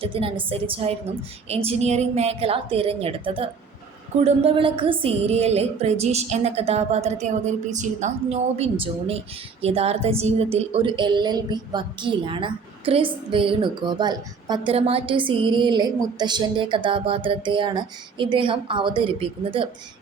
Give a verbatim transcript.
ഇഷ്ടത്തിനനുസരിച്ചായിരുന്നു engineering മേഖല തിരഞ്ഞെടുത്തത്. കുടുംബവിളക്ക് സീരിയലിലെ പ്രജീഷ് എന്ന കഥാപാത്രത്തെ അവതരിപ്പിച്ചിരുന്ന നോബിൻ ജോണി യഥാർത്ഥ ജീവിതത്തിൽ ഒരു L L B വക്കീലാണ്. Chris Venugopal Patharamattu സീരിയലിലെ മുത്തശ്ശൻ്റെ കഥാപാത്രത്തെയാണ് ഇദ്ദേഹം അവതരിപ്പിക്കുന്നത്.